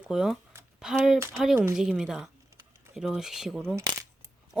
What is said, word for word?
고요. 팔, 팔이 움직입니다. 이런 식으로.